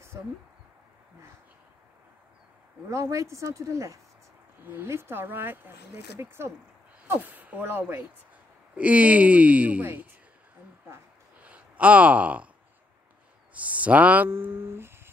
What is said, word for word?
Some. All our weight is onto the left. We lift our right and we make a big thumb. Off all our weight. E. Weight and back. Ah. San.